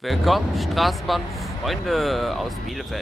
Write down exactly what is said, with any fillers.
Willkommen, Straßenbahnfreunde aus Bielefeld.